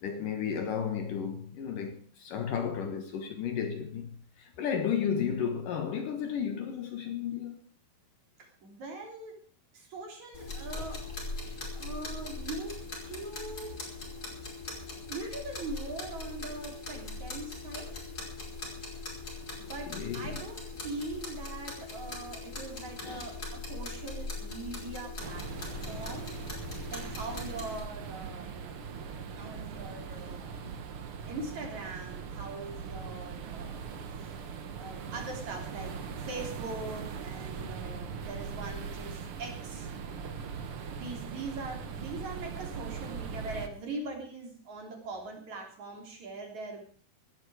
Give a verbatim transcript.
that maybe allow me to, you know, like start out on this social media journey. Well, I do use YouTube. Uh, would you consider YouTube as a social media? Well, social uh, uh, YouTube YouTube is more on the content side, but I Okay. don't feel that uh, it is like a, a social media platform, like how your uh, how is your uh, Instagram, how is your uh, uh, other stuff like Facebook, and uh, there is one which is X. These these are these are like a social media where everybody is on the common platform, share their